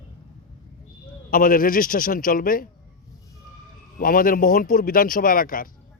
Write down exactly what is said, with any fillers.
আমাদের রেজিস্ট্রেশন চলবে। আমাদের মোহনপুর বিধানসভা এলাকার